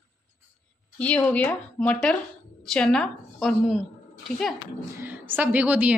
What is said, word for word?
ये हो गया मटर, चना और मूंग, ठीक है, सब भिगो दिए